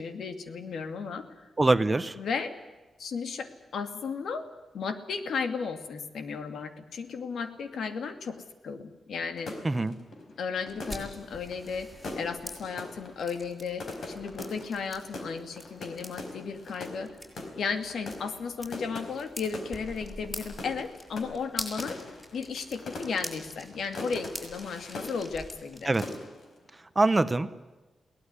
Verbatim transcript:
çevirdiği için bilmiyorum ama Olabilir. ve şimdi şö aslında maddi kaygım olsun istemiyorum artık. Çünkü bu maddi kaygıdan çok sıkıldım. Yani Hı hı. öğrencilik hayatım öyleydi, Erasmus hayatım öyleydi. Şimdi buradaki hayatım aynı şekilde yine maddi bir kaygı. Yani şey, aslında sorunun cevabı olarak diğer ülkelere de gidebilirim, evet ama oradan bana bir iş teklifi geldiyse. Yani oraya gittiğimde maaşım hazır olacaksa giderim. Evet. Anladım.